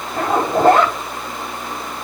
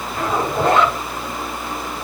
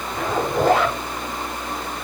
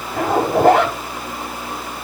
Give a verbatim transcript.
(no speech)